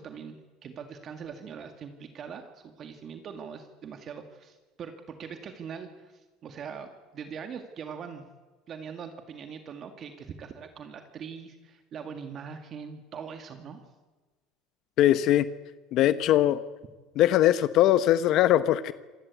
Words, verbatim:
también que en paz descanse la señora esté implicada, su fallecimiento no es demasiado, pero porque ves que al final, o sea, desde años llevaban planeando a, a Peña Nieto, ¿no? Que, que se casara con la actriz, la buena imagen, todo eso, ¿no? Sí, sí. De hecho, deja de eso, todos es raro porque